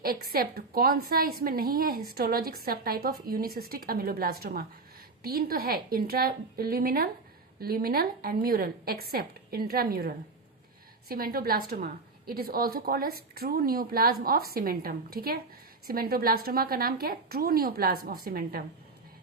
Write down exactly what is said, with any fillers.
Accept कौन सा इसमें नहीं है, हिस्टोलॉजिक सब टाइप ऑफ यूनिसिस्टिक अमीलोब्लास्टोमा। तीन तो है, intraluminal, luminal and mural, accept intramural. सीमेंटोब्लास्टोमा, it is also called as true neoplasm of cementum. ठीक है, सीमेंटोब्लास्टोमा का नाम क्या है, ट्रू न्यूप्लाज्म ऑफ सीमेंटम।